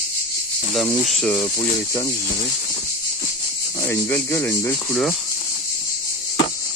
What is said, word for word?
De la mousse polyuréthane, je dirais. Ah, elle a une belle gueule, elle a une belle couleur.